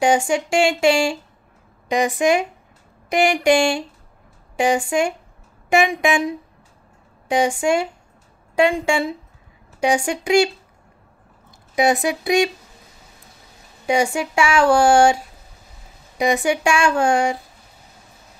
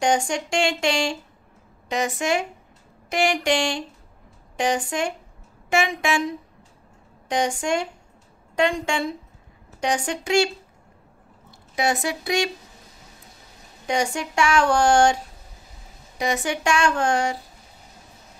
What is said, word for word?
ट से टेंटे, ट से टेंटे, ट से टन टन, ट से टन टन, ट से ट्रिप, ट से ट्रिप, ट से टावर, ट से टावर।